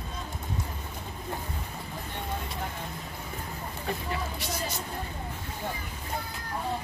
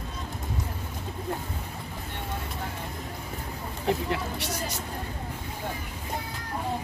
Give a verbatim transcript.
Ibunya.